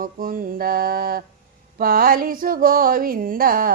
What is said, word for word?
ಮುಕುಂದ ಪಾಲಿಸು ಗೋವಿಂದ